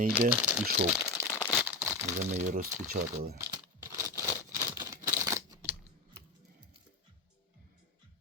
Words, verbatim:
Йде і шов. Вже ми її розпечатали.